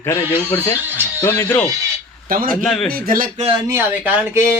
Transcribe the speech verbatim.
ઘરે જવું પડશે. તો મિત્રો તમને ઝલક નહીં આવે કારણ કે